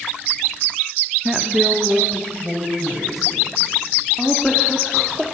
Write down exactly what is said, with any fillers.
That bill will be paid. Oh, but how